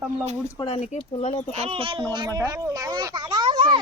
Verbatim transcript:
మొత్తంలో ఊడ్చుకోవడానికి పుల్లలు అయితే కోసుకొచ్చుకున్నాం అనమాట.